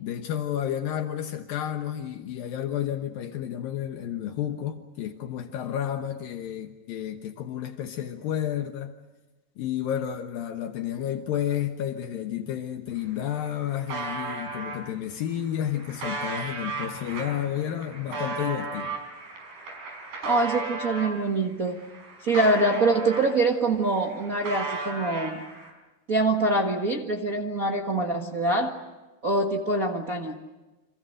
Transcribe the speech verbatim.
De hecho, habían árboles cercanos y, y hay algo allá en mi país que le llaman el, el bejuco, que es como esta rama que, que- que es como una especie de cuerda. Y bueno, la, la tenían ahí puesta y desde allí te, te guindabas y, y como que te mecías y te soltabas en el pozo de agua y era bastante divertido. Oh, se escucha bien bonito. Sí, la verdad, pero tú prefieres como un área así como, digamos, para vivir, ¿prefieres un área como la ciudad o tipo la montaña?